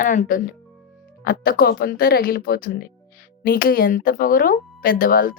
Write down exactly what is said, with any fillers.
అని అంటుంది. అత్త కోపంతో రగిలిపోతుంది. నీకు ఎంత పొగరు, పెద్దవాళ్ళతో